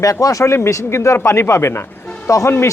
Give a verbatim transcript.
backwash হলে machine কিন্তু আর পানি পাবে না, তখন